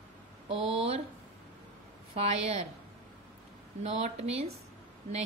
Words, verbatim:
और fire, not means नहीं।